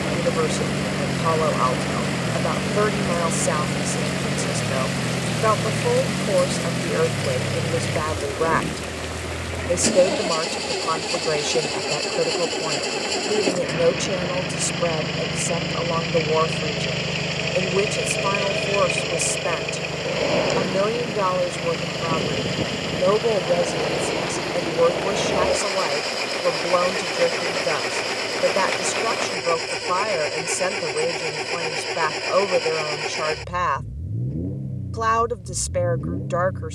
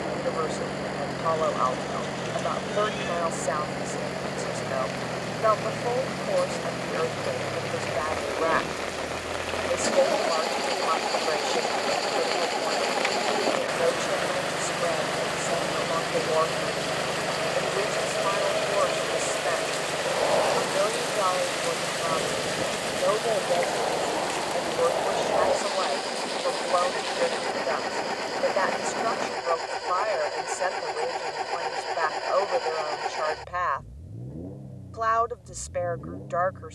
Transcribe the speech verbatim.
University in Palo Alto, about thirty miles south of San Francisco, felt the full force of the earthquake and was badly racked. They stayed the march of the conflagration at that critical point, leaving it no channel to spread except along the wharf region, in which its final force was spent. A million dollars worth of property, noble residences, and worthless shacks alike were blown to drifting dust, but that destruction broke the fire and sent the raging flames back over their own charred path. The cloud of despair grew darker